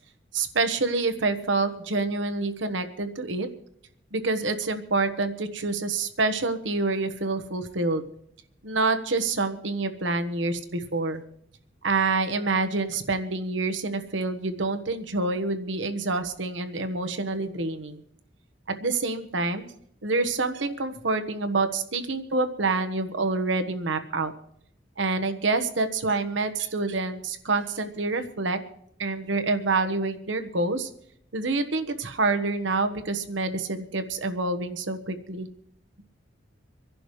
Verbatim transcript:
especially if I felt genuinely connected to it, because it's important to choose a specialty where you feel fulfilled, not just something you plan years before. I imagine spending years in a field you don't enjoy would be exhausting and emotionally draining. At the same time, there's something comforting about sticking to a plan you've already mapped out. And I guess that's why med students constantly reflect and reevaluate their goals. Do you think it's harder now because medicine keeps evolving so quickly?